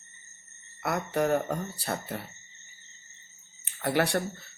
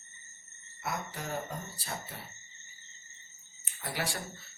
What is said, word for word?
आ तरह छात्र। अगला शब्द